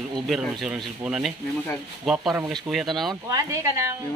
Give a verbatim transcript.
Uber, masih orang silpunan nih. Guapa ra mga kuya tanahon. Kuan di kanang